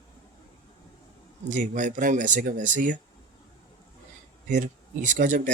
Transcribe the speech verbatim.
जी Y prime वैसे का वैसे ही है। फिर इसका जब